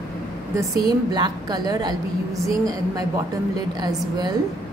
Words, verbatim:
The same black color I'll be using in my bottom lid as well.